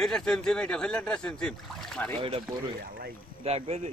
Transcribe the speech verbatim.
এটা same same এটা হইলাটা same same মারে ওইটা বড় আলাই ডাকবে